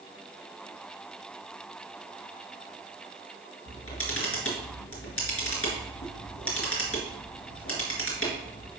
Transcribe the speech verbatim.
(no speech)